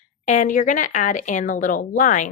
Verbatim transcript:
and you're going to add in the little line.